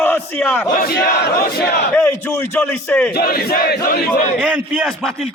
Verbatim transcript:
হোশিয়ার হোশিয়ার হোশিয়ার এই জুই জ্বলিছে জ্বলিছে জ্বলিছে এনপিএস বাতিল